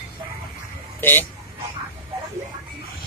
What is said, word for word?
Okay.